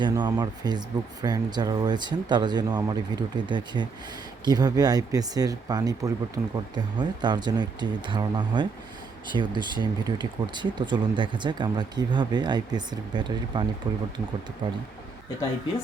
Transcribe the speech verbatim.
যেন আমার Facebook friend যারা রয়েছেন তারা যেন আমার এই ভিডিওটি দেখে কিভাবে আইপিএসের পানি পরিবর্তন করতে হয় তার যেন একটি ধারণা হয়, সেই উদ্দেশ্যে এই ভিডিওটি করছি। তো চলুন দেখা যাক আমরা কিভাবে আইপিএসের ব্যাটারির পানি পরিবর্তন করতে পারি। এটা আইপিএস,